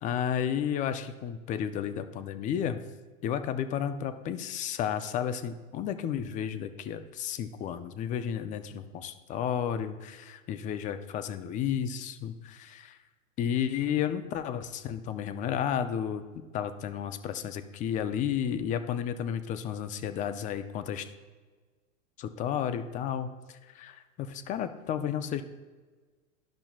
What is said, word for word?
Aí eu acho que com o período ali da pandemia, eu acabei parando para pensar, sabe assim, onde é que eu me vejo daqui a cinco anos? Me vejo dentro de um consultório, me vejo fazendo isso. E eu não estava sendo tão bem remunerado, estava tendo umas pressões aqui e ali, e a pandemia também me trouxe umas ansiedades aí contra o consultório e tal. Eu fiz, cara, talvez não seja